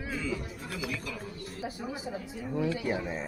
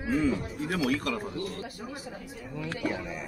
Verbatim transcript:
うん、でもいいからさ。雰囲気やね。